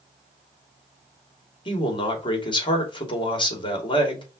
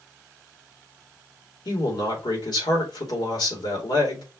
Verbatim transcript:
He will not break his heart for the loss of that leg.